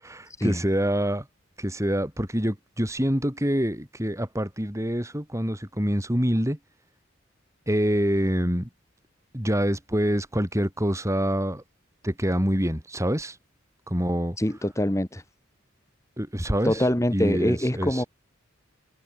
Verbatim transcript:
que Sí, sea, que sea, porque yo, yo siento que, que a partir de eso, cuando se comienza humilde, em, ya después cualquier cosa te queda muy bien, ¿sabes? Como, sí, totalmente. eh, ¿sabes? Y Totalmente. E- es, Es, como, es,